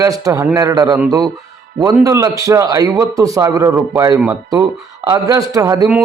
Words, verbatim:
August ಹನ್ನೆರಡರಂದು ಒಂದು ಲಕ್ಷ ಐವತ್ತು ಸಾವಿರ ರೂಪಾಯಿ ಮತ್ತು ಆಗಸ್ಟ್ ಹದಿಮೂರು